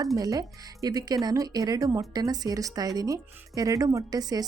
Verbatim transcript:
ಆದಮೇಲೆ ಇದಕ್ಕೆ ನಾನು ಎರಡು ಮೊಟ್ಟೆನ ಸೇರಿಸ್ತಾ ಇದ್ದೀನಿ. ಎರಡು ಮೊಟ್ಟೆ ಸೇರಿಸ್